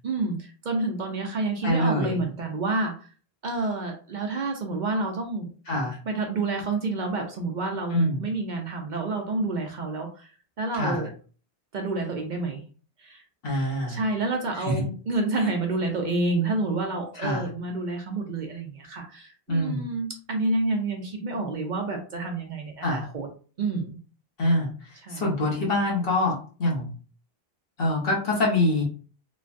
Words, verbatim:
อืม จนถึงตอนเนี้ยค่ะ ยังคิใชด่ไม่ออกเลยเหมือนกันว่า เอ่อ แล้วถ้าสมมุติว่าเราต้องค่ะ ไป ท ดูแลเขาจริง ๆ แล้วแบบสมมุติว่าเราอืม ไม่มีงานทำ แล้วเราต้องดูแลเขา แล้ว แล้วเราค่ะ จะดูแลตัวเองได้ไหม? อา ใช่ แล้วเราจะเอาเงินจากไหนมาดูแลตัวเอง ถ้าสมมุติว่าเรา คเอ่่อ ะ มาดูแลเขาหมดเลย อะไรอย่างเงี้ยค่ะ ออืืม ม อันนี้ยัง ยัง ยังคิดไม่ออกเลยว่าแบบจะทำยังไงในอค่นาะ คต อืม อา ใช่ ส่วนตัวที่บ้านก็อย่าง เอ่อ ก็ ก็จะมี